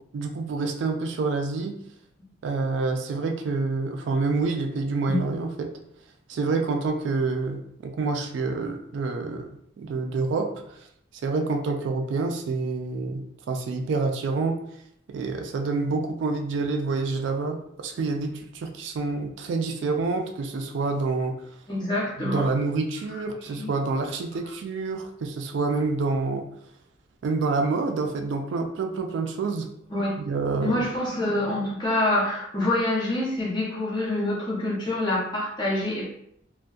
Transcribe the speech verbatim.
Du coup, pour rester un peu sur l'Asie, euh, c'est vrai que, enfin même oui, les pays du Moyen-Orient en fait, c'est vrai qu'en tant que, donc moi je suis euh, de- de- d'Europe, c'est vrai qu'en tant qu'Européen, c'est, enfin c'est hyper attirant et euh, ça donne beaucoup envie d'y aller, de voyager là-bas, parce qu'il y a des cultures qui sont très différentes, que ce soit dans dans la nourriture, que ce soit dans l'architecture, que ce soit même dans, même dans la mode, en fait, dans plein, plein, plein, plein de choses. Oui. Il y Et a- moi, je pense, euh, en tout cas, voyager, c'est découvrir une autre culture, la partager